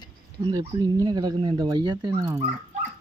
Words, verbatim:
എന്താ എപ്പോഴും ഇങ്ങനെ കിടക്കുന്ന എന്താ വയ്യാത്ത എങ്ങനെയാണോ?